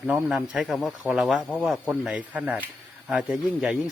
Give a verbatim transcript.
น้อมนำใช้คำว่าคารวะเพราะว่าคนไหนขนาดอาจจะยิ่งใหญ่ยิ่ง